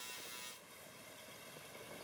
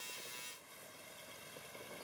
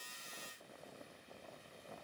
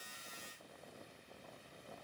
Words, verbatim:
(no speech)